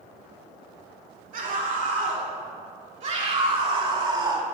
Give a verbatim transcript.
(no speech)